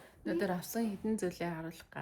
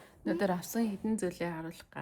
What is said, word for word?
өнөөдөр авсан хэдэн зүйлээ харуулах